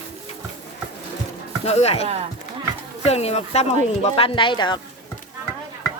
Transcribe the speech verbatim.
เนาะเอื้อยช่วงนี้มักตำมะหุ่งบ่ปั้นได้ดอก